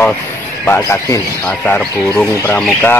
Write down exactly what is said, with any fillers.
Pak Kasim, Pasar Burung Pramuka.